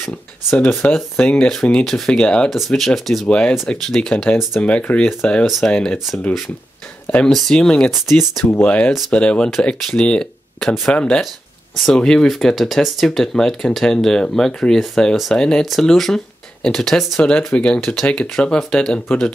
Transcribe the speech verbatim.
So the first thing that we need to figure out is which of these vials actually contains the mercury thiocyanate solution. I'm assuming it's these two vials, but I want to actually confirm that. So here we've got a test tube that might contain the mercury thiocyanate solution. And to test for that, we're going to take a drop of that and put it